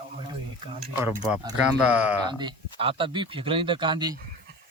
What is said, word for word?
अरे बाप, कांदा आता बी फेकलं नाही तर कांदे